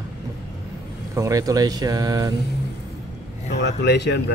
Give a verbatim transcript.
Congratulations. Congratulations.